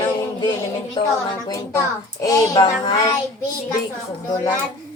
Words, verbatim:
Hindi elemento ng kwento. A. Bahay. B. Kasugdulan.